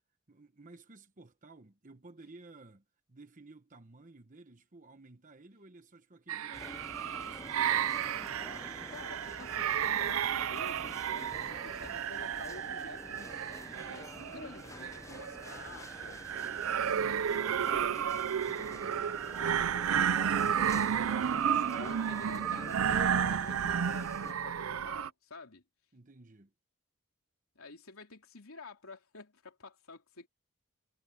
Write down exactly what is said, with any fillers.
Mas com esse portal, eu poderia definir o tamanho dele, tipo, aumentar ele, ou ele é só tipo aquele buraquinho que fica na superfície? Então, é assim, ele é maravilhoso porque você pode colocar objetos mais grandes, né? Tipo umas caixas, sabe? Entendi. Aí você vai ter que se virar pra, pra passar o que você